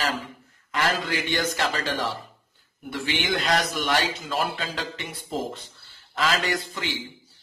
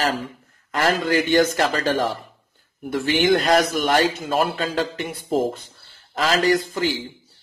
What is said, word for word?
M and radius capital R. The wheel has light non-conducting spokes and is free